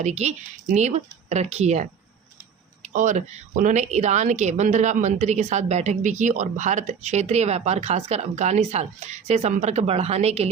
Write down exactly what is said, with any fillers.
की नींव रखी है। और उन्होंने ईरान के बंदरगाह मंत्री के साथ बैठक भी की और भारत क्षेत्रीय व्यापार खासकर अफगानिस्तान से संपर्क बढ़ाने के लिए